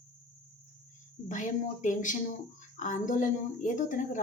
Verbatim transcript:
భయము, టెన్షను, ఆందోళన ఏదో తనకు